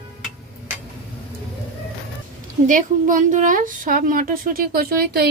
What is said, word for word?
দেখুন বন্ধুরা, সব মটরশুঁটি কচুরি তৈরি।